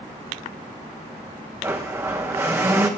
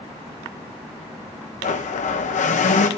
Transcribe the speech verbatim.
(no speech)